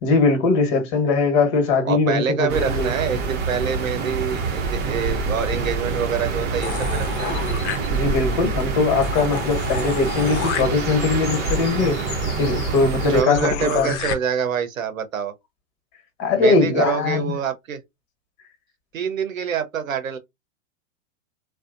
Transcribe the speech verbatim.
जी बिल्कुल, रिसेप्शन रहेगा, फिर शादी और भी वहीं पहले से का भी होके रखना है, एक दिन पहले मेहंदी ए- ए- और एंगेजमेंट वगैरह जो होता है ये सब भी रखना है। जी बिल्कुल, हम तो आपका मतलब पहले देखेंगे कि चौबीस घंटे के लिए बुक करेंगे, फिर तो मतलब एक चौबीस आध हफ्ते घंटे में का। कैसे हो जाएगा भाई साहब, बताओ। अरे मेहंदी करोगे यार, वो आपके तीन दिन के लिए आपका गार्डन।